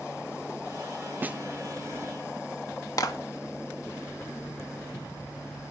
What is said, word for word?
(no speech)